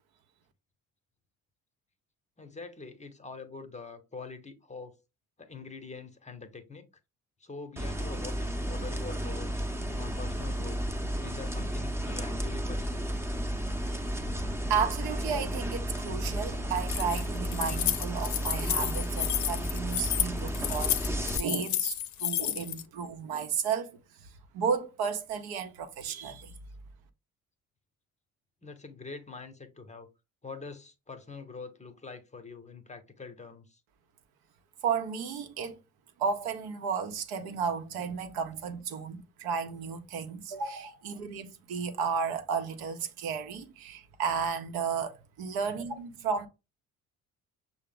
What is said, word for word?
Exactly, it's all about the quality of the ingredients and the technique. So, we have to about over your uh, personal growth. Is that something you actually pursue? Absolutely, I think it's crucial. I try to be mindful of my habits and continuously look for ways to improve myself, both personally and professionally. That's a great mindset to have. What does personal growth look like for you in practical terms? For me, it often involves stepping outside my comfort zone, trying new things, even if they are a little scary, and uh, learning from